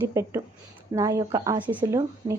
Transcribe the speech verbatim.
పెట్టు. నా యొక్క ఆశీస్సులు నీకు